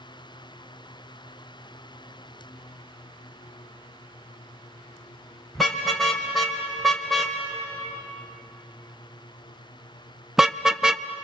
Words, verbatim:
(no speech)